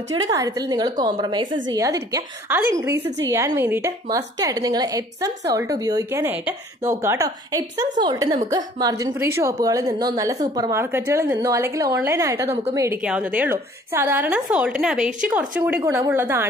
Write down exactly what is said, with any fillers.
ക്വാളിറ്റിയുടെ കാര്യത്തിൽ നിങ്ങൾ കോംപ്രമൈസ് ചെയ്യാതിരിക്കുക. അത് ഇൻക്രീസ് ചെയ്യാൻ വേണ്ടിയിട്ട് മസ്റ്റ് ആയിട്ട് നിങ്ങൾ എപ്സം സോൾട്ട് ഉപയോഗിക്കാനായിട്ട് നോക്കുക കേട്ടോ. എപ്സം സോൾട്ട് നമുക്ക് മാർജിൻ ഫ്രീ ഷോപ്പുകളിൽ നിന്നോ നല്ല സൂപ്പർ മാർക്കറ്റുകളിൽ നിന്നോ അല്ലെങ്കിൽ ഓൺലൈൻ ആയിട്ടോ നമുക്ക് മേടിക്കാവുന്നതേ ഉള്ളൂ. സാധാരണ സോൾട്ടിനെ അപേക്ഷിച്ച് കുറച്ചും കൂടി ഗുണമുള്ളതാണ്